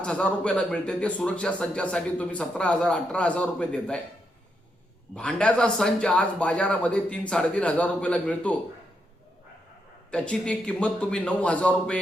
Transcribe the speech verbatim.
हजार रुपयाला मिळते ते सुरक्षा संचासाठी तुम्ही सतरा हजार अठरा हजार रुपये देताय. भांड्याचा संच आज बाजारामध्ये तीन साडेतीन हजार रुपयाला मिळतो, त्याची ती किंमत तुम्ही नऊ हजार रुपये